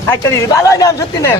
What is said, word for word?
আচ্ছা দিদি ভালো নাম সত্যি না